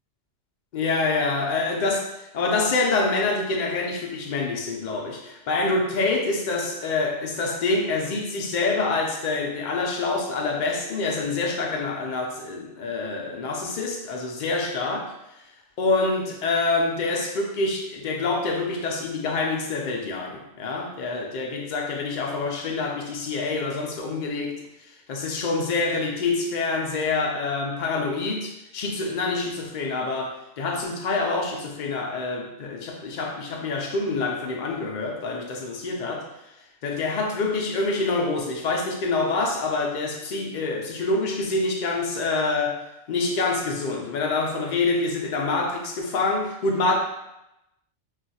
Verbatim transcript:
Ja, ja, äh, das aber das wären dann Männer, die generell nicht wirklich männlich sind, glaube ich. Bei Andrew Tate ist das, äh, ist das Ding, er sieht sich selber als der, den Allerschlausten, Allerbesten. Er ist ein sehr starker Na Narz äh, Narzissist, also sehr stark. Und ähm, der ist wirklich, der glaubt ja wirklich, dass sie die Geheimdienste der Welt jagen. Ja? Der, der geht, sagt ja, wenn ich auf einmal verschwinde, hat mich die C I A oder sonst wer umgelegt. Das ist schon sehr realitätsfern, sehr ähm, paranoid. Schizo Nein, nicht schizophren, aber der hat zum Teil aber auch Schizophrene. Äh, ich habe ich hab, ich hab mir ja stundenlang von dem angehört, weil mich das interessiert hat. Der, der hat wirklich irgendwelche Neurosen. Ich weiß nicht genau was, aber der ist psy äh, psychologisch gesehen nicht ganz, äh, nicht ganz gesund. Und wenn er davon redet, wir sind in der Matrix gefangen. Gut, Matrix